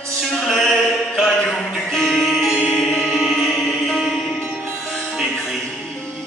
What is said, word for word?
sur les cailloux du gué.